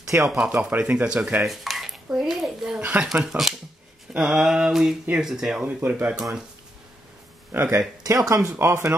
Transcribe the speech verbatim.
tail popped off, but I think that's okay. Where did it go? I don't know. Uh, we here's the tail. Let me put it back on. Okay, tail comes off and on.